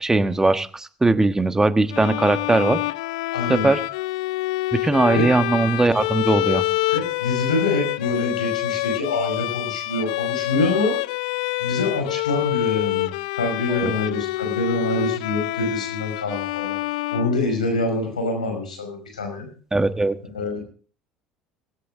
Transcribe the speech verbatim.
şeyimiz var, kısıtlı bir bilgimiz var, bir iki tane karakter var. Bu sefer bütün aileyi anlamamıza yardımcı oluyor. Dizide de hep böyle geçmişteki aile konuşuluyor, konuşuluyor ama bize açıklanmıyor yani. Targaryen ailesi, Targaryen ailesi diyor, dedesinden kalan falan. Onun da ejderhaları falan varmış sanırım bir tane. Evet, evet. Evet.